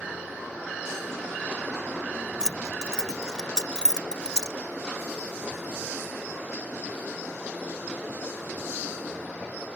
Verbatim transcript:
(no speech)